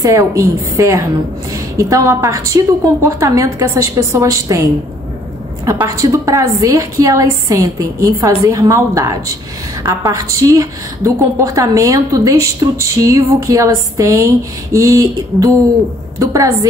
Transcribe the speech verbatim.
céu e inferno. Então, a partir do comportamento que essas pessoas têm, a partir do prazer que elas sentem em fazer maldade, a partir do comportamento destrutivo que elas têm e do, do prazer